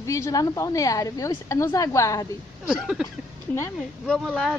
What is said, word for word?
vídeo lá no balneário, viu? Nos aguardem. Né, mãe? Vamos lá.